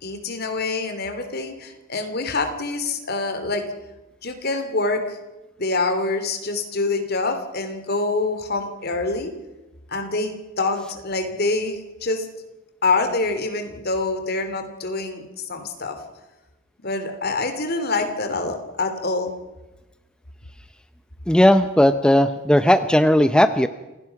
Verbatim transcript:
eating away and everything. And we have this uh, like you can work the hours, just do the job and go home early. And they don't like they just are there even though they're not doing some stuff. But I, I didn't like that al- at all. Yeah, but uh, they're ha- generally happier.